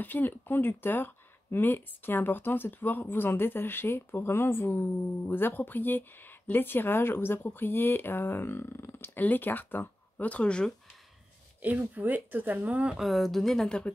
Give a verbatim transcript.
fil conducteur, mais ce qui est important c'est de pouvoir vous en détacher pour vraiment vous, vous approprier les tirages, vous approprier euh, les cartes, hein, votre jeu, et vous pouvez totalement euh, donner l'interprétation